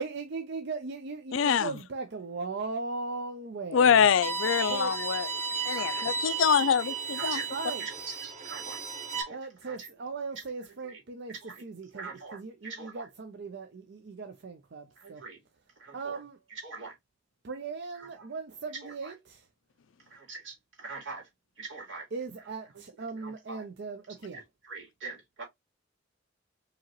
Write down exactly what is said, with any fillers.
It, it, it, it, you, you, yeah. It goes back a long way. Way, very long way. Anyhow, keep going, Hobie. Keep going. Right. Uh, so all I'll say is, Frank, be nice to Susie, because you, you, you got somebody that, you, you got a fan club. So. Um, Brienne one seventy-eight is at, um, and, uh, okay.